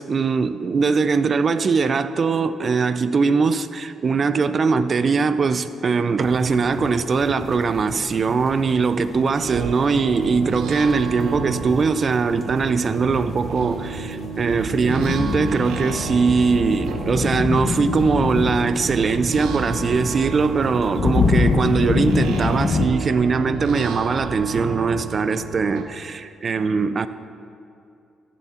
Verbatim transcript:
Mm, Desde que entré al bachillerato, eh, aquí tuvimos una que otra materia, pues, em, relacionada con esto de la programación y lo que tú haces, ¿no? Y, y creo que en el tiempo que estuve, o sea, ahorita analizándolo un poco eh, fríamente, creo que sí, o sea, no fui como la excelencia, por así decirlo, pero como que cuando yo lo intentaba, sí, genuinamente me llamaba la atención, ¿no? Estar, este, em,